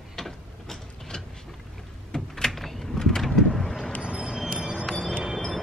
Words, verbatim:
(no speech)